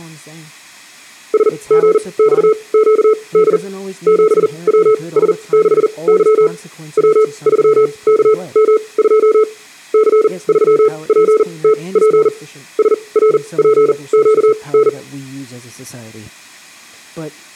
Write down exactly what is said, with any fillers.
all I'm saying. It's how it's applied, and it doesn't always mean it's inherently good all the time. There's always consequences to something that is put in play. Yes, nuclear power is cleaner and is more efficient than some of the other sources of power that we use as a society. But